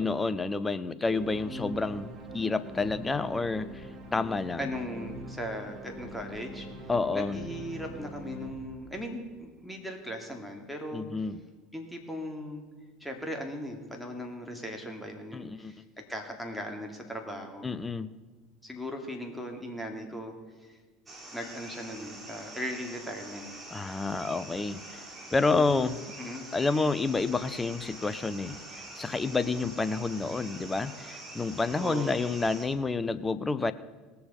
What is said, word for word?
Noon ano ba yun, kayo ba yung sobrang hirap talaga or tama lang? Anong sa nung college, Oo. naghihirap na kami nung I mean, middle class naman pero Mm. yung tipong siyempre ano yun, eh, panahon ng recession ba yun, yung Mm. nagkakatanggalan na rin sa trabaho. Mm. Siguro feeling ko yung nanay ko nag-ano siya nun, eh, ah, early retirement. Ah, okey. Pero Mm. alam mo iba-iba kasi yung sitwasyon, eh, saka iba din yung panahon noon, 'di ba? Nung panahon na Oo. yung nanay mo yung nagpo-provide